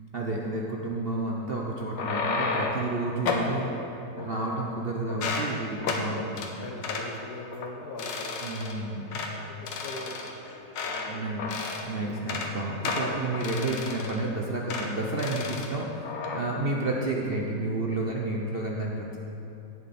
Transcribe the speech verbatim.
అదే. అదే. కుటుంబం అంతా ఒక చోట కాకుండా ప్రతిరోజు రావడం కుదరదు కాబట్టి ఇది అవును. చదువు చదువుకోవాలన్నా వాళ్ళకి హ్మ్. ఎక్కువ హ్మ్. నైస్. నైస్. బావుంది. సో, మీరు ఎప్పుడైతే చెప్పండి దసరాకు దసరా ఎందుకిష్టం? ఆహ్, మీ ప్రత్యేకత ఏంటి? మీ ఊర్లో గాని, మీ ఇంట్లో గాని దాని ప్రత్యేకత?